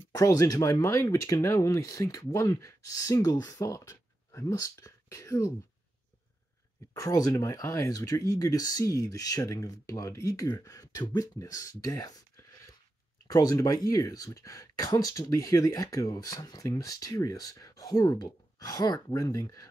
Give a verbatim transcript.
crawls into my mind, which can now only think one single thought. I must kill. It crawls into my eyes, which are eager to see the shedding of blood, eager to witness death. It crawls into my ears, which constantly hear the echo of something mysterious, horrible, heart-rending,